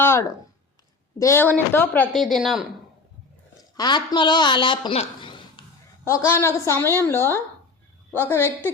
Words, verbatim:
God దేవునితో ప్రతిదినం. ఆత్మలో ఆలాపన. ఒకానొక సమయంలో ఒక వ్యక్తి